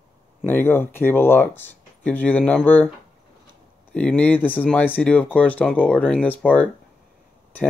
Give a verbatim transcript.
And there you go, cable locks. Gives you the number that you need. This is my C D, of course. Don't go ordering this part.